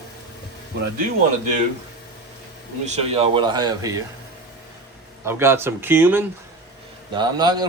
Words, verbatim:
What I do want to do, let me show y'all what I have here. I've got some cumin. Now I'm not going to